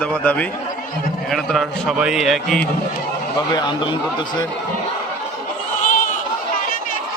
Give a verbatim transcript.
দফা দাবি। এখানে তারা সবাই একইভাবে আন্দোলন করতেছে।